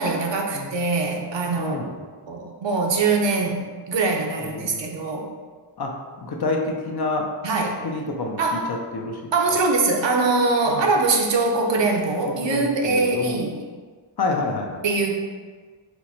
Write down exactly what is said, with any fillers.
り長くて、あの、もうじゅうねんぐらいになるんですけど。あ、具体的なはい。国とかも聞いちゃってよろしいですか？あ、もちろんです。あの、アラブ首長国連邦、ユーエーイー はいはいはい。っていう